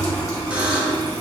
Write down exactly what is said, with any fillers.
(no speech)